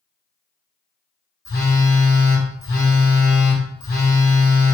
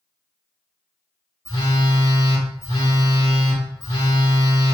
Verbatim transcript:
(no speech)